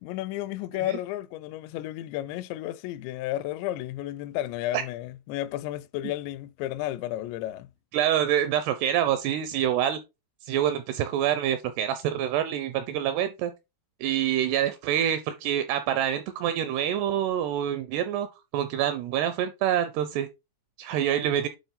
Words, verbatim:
Un amigo me dijo que agarre rol cuando no me salió Gilgamesh o algo así, que agarre rol y dijo lo intentar, no voy a verme, no voy a pasarme ese tutorial de infernal para volver a. Claro, de- da flojera, pues sí, sí, yo igual. Sí, yo cuando empecé a jugar me dio flojera hacer rerolling y partí con la cuenta. Y ya después, porque ah, para eventos como Año Nuevo o invierno, como que dan buena oferta, entonces yo, yo ahí le metí